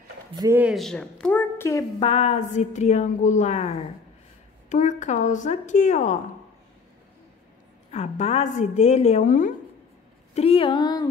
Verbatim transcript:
Veja, por que base triangular? Por causa aqui, ó. A base dele é um triângulo.